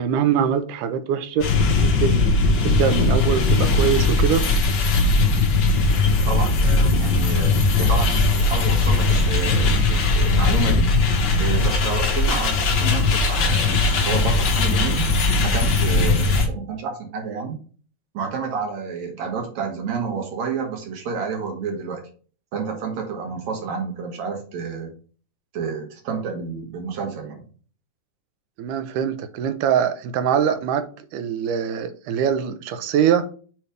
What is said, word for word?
مهما عملت حاجات وحشة ممكن تبدأ من الأول وتبقى كويس وكده. طبعًا آآ يعني طبعًا أول ما أوصل لك المعلومة دي بس لو ركزنا على النقد الصح هو برضه الجميل ما كانش ما كانش أحسن حاجة يعني، معتمد على تعبيراته بتاعة زمان وهو صغير بس مش لايق عليه وهو كبير دلوقتي، فأنت فأنت تبقى منفصل عنه كده مش عارف ت ت تستمتع بال بالمسلسل يعني. تمام فهمتك، اللي أنت أنت معلّق معاك ال اللي هي الشخصية